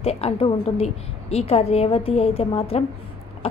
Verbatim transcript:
అంటూ ఉంటుంది. ఇక రేవతి అయితే మాత్రం